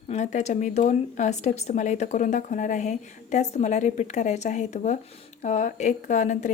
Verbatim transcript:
त्याच्या मी दोन स्टेप्स तुम्हाला इथं करून दाखवणार आहे, त्याच तुम्हाला रिपीट करायच्या आहेत व एक नंतर